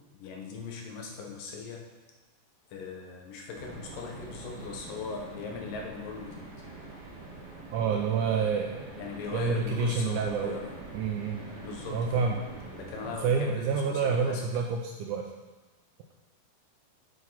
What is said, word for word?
يعني دي مش ريماستر بس هي آه، مش فاكر المصطلح ايه بالظبط، بس هو بيعمل اللعبة من اول وجديد. اه اللي هو يعني بيغير الكريشن وكده. امم بالظبط. اه فاهم. لكن انا زي زي ما بدأوا يعملوا في بلاك اوبس دلوقتي.